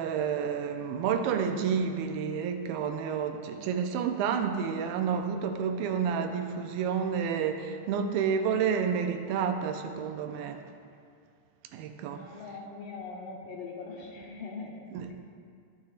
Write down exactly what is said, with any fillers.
eh, molto leggibili, ecco, ne ho, ce ne sono tanti, hanno avuto proprio una diffusione notevole e meritata, secondo me. Ecco.